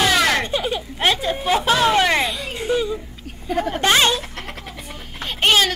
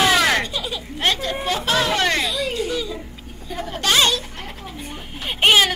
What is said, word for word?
That's a four. Bye. And